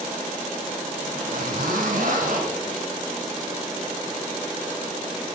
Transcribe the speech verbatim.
(no speech)